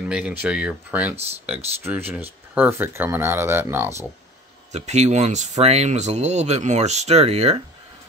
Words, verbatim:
making sure your prints extrusion is perfect coming out of that nozzle. The P one's frame is a little bit more sturdier,